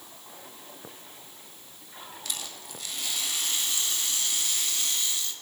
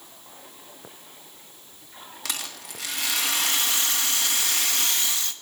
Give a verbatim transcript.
(no speech)